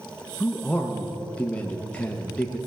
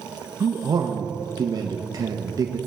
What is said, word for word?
Who are you? Demanded Adam indignantly.